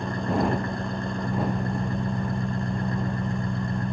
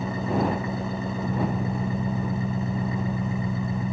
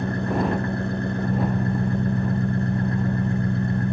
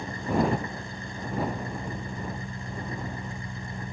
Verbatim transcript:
(no speech)